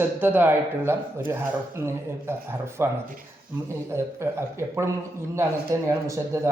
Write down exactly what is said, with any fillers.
ശ്രദ്ധതായിട്ടുള്ള ഒരു ഹർഫ് ഹർഫാണത്. എപ്പോഴും ഇന്ന് അങ്ങനെ തന്നെയാണ് മുശദ്ദദ